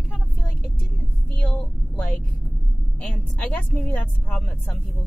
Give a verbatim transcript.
kind of feel like it didn't feel like, and I guess maybe that's the problem that some people